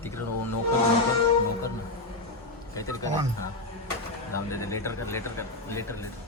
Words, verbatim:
तिकडं नोकर नोकर नोकर ना काहीतरी कर. हां जाऊन दे लेटर कर लेटर कर लेटर लेटर